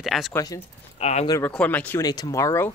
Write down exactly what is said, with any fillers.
to ask questions. Uh, I'm going to record my Q and A tomorrow.